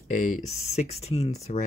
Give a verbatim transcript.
a sixteen thread